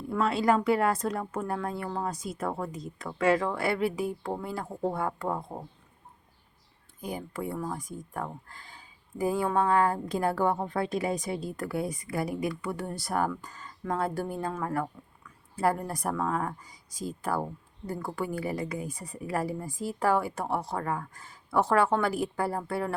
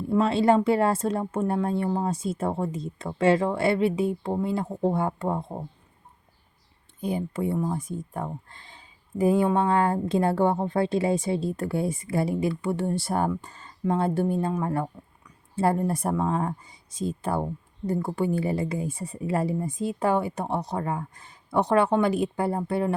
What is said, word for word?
Mga ilang piraso lang po naman yung mga sitaw ko dito. Pero everyday po may nakukuha po ako. Ayan po yung mga sitaw. Then yung mga ginagawa kong fertilizer dito guys, galing din po dun sa mga dumi ng manok. Lalo na sa mga sitaw. Dun ko po nilalagay sa ilalim ng sitaw, itong okra. Okra ko maliit pa lang pero